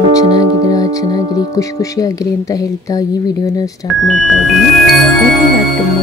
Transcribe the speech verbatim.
ಚೆನ್ನಾಗಿದ್ದೀರಾ, ಚೆನ್ನಾಗಿರಿ, ಖುಷಿ ಖುಷಿಯಾಗಿರಿ ಅಂತ ಹೇಳ್ತಾ ಈ ವಿಡಿಯೋನ ಸ್ಟಾರ್ಟ್ ಮಾಡ್ತಾ ಇದ್ದೀನಿ.